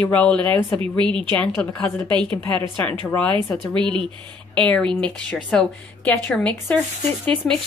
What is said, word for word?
You roll it out, so be really gentle because of the baking powder starting to rise, so it's a really airy mixture. So get your mixer, this, this mixture